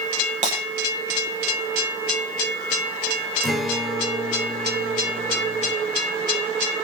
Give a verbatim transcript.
(no speech)